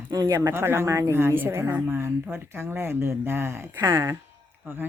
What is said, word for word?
อย่ามาทรมานอย่างนี้ใช่ไหมคะทรมานเพราะครั้งแรกเดินได้ค่ะพอครั้ง